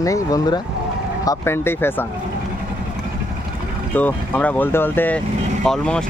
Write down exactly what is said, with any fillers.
নেই বন্ধুরা, half প্যান্টেই fashion. তো আমরা বলতে বলতে অলমোস্ট